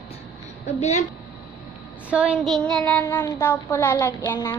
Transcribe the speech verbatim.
So, hindi niya na lang daw po lalagyan ng